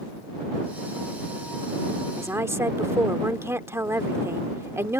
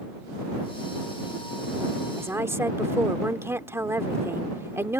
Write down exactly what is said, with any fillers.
As I said before, one can't tell everything, and no